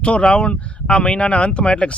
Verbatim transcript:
ચોથો રાઉન્ડ આ મહિનાના અંતમાં એટલે